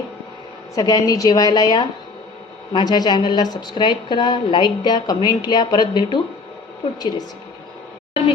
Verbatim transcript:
सगळ्यांनी जेवायला या. माझ्या चॅनलला सबस्क्राईब करा, लाईक द्या, कमेंट द्या. परत भेटू पुढची रेसिपी.